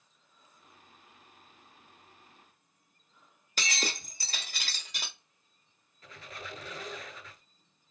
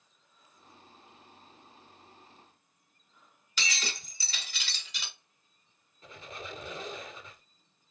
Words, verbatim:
(no speech)